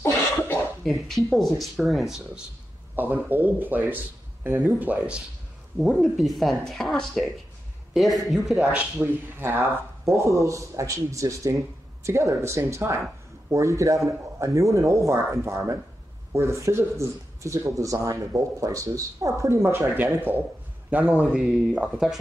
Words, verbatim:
in people's experiences of an old place and a new place, wouldn't it be fantastic if you could actually have both of those actually existing together at the same time, where you could have an, a new and an old environment where the physical, physical design of both places are pretty much identical, not only the architectural